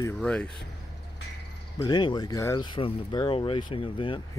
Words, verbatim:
race. But anyway, guys, from the barrel racing event